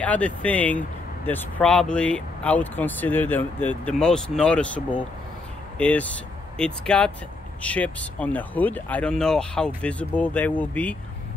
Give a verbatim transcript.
The other thing that's probably I would consider the, the, the most noticeable is it's got chips on the hood. I don't know how visible they will be,